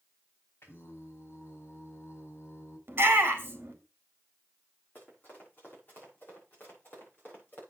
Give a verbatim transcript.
Ass!